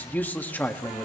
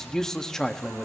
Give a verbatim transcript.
useless trifling with